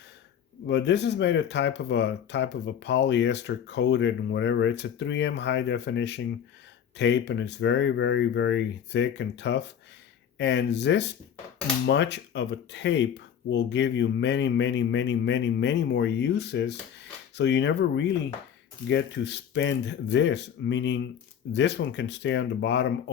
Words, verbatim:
But this is made a type of a type of a polyester coated and whatever. It's a three M high definition tape, and it's very, very, very thick and tough. And this much of a tape will give you many, many, many, many, many more uses. So you never really get to spend this, meaning this one can stay on the bottom